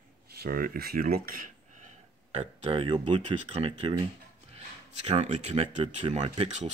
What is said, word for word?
So if you look at uh, your Bluetooth connectivity, it's currently connected to my Pixel